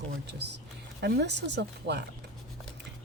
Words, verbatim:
gorgeous. And this is a flap.